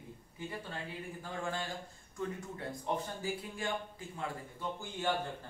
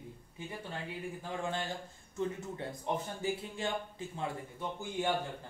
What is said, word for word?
ठीक है, तो नाइंटी डिग्री कितना बार बनाएगा, ट्वेंटी टू टाइम्स। ऑप्शन देखेंगे आप, टिक मार देंगे, तो आपको ये याद रखना